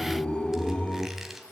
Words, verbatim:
(no speech)